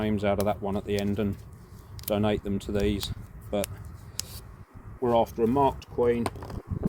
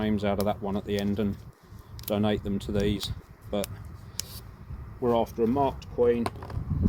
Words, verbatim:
names out of that one at the end and donate them to these. But we're after a marked queen.